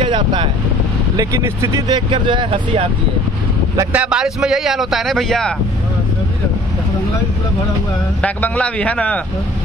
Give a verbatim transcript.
किया जाता है, लेकिन स्थिति देखकर जो है हंसी आती है। लगता है बारिश में यही हाल होता है ना भैया। डाक बंगला भी है ना।